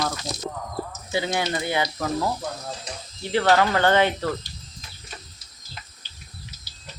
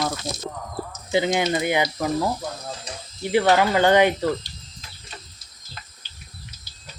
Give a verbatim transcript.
இருக்கும். பெருங்காயம் நிறைய ஆட் பண்ணணும். இது வர மிளகாய் தூள்.